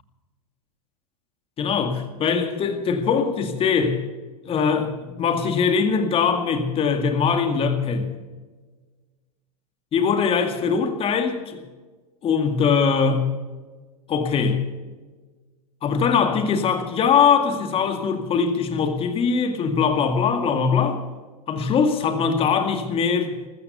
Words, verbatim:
Genau, weil de, der Punkt ist der, äh, mag sich erinnern da mit äh, der Marine Le Pen. Die wurde ja jetzt verurteilt und äh, okay. Aber dann hat die gesagt, ja, das ist alles nur politisch motiviert und bla bla bla bla bla bla. Am Schluss hat man gar nicht mehr